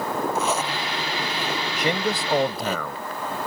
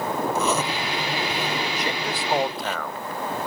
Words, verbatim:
Kinder scored down.